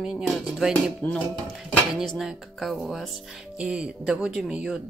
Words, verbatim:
У меня с двойным дном, я не знаю, какая у вас, и доводим ее